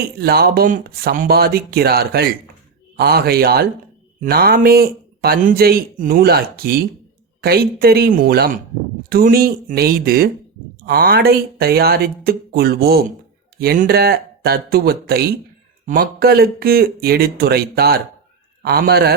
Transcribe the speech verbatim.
லாபம் சம்பாதிக்கிறார்கள். ஆகையால் நாமே பஞ்சை நூலாக்கி கைத்தறி மூலம் துணி நெய்து ஆடை தயாரித்து கொள்வோம் என்ற தத்துவத்தை மக்களுக்கு எடுத்துரைத்தார். அமரர்